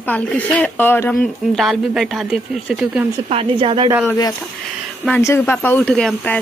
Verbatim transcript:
पालकी से, और हम डाल भी बैठा दिए फिर से क्योंकि हमसे पानी ज़्यादा डाल गया था। मानसी के पापा उठ गए, हम पैर